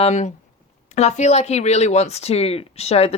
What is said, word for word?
Um, and I feel like he really wants to show the